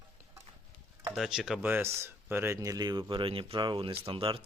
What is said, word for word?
Датчик А Б С, передній лівий, передній правий, нестандартний.